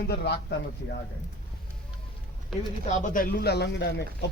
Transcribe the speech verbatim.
અંદર રાખતા નથી. આ કઈ એવી રીતે આ બધા લૂલા લંગડા ને